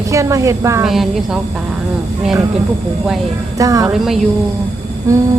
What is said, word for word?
เขียนมาเฮ็ดบ้านแม่นอยู่เสากลางแม่นี่เป็นผู้ปลูกไว้จ้าเขาเลยมาอยู่อืม